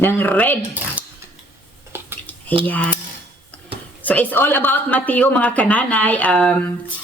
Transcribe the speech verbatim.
ng red. Ayan. So, it's all about Mateo, mga kananay. Um,